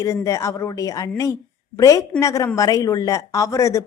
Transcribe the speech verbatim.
இருந்த அவருடைய அன்னை பிரேக் நகரம் வரையிலுள்ள அவரது